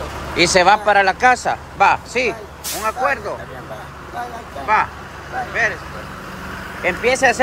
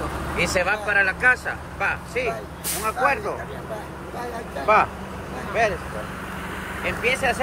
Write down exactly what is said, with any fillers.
¿Y se va para la casa? Va, sí, un acuerdo. Va, espérese. Empiece a hacer